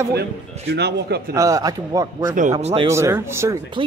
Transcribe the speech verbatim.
Do not walk up to them. Uh, I can walk wherever no, I would like, sir. There. Sir, please.